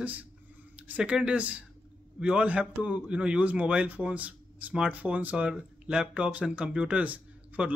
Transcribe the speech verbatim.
Second is, we all have to you know use mobile phones, smartphones or laptops and computers for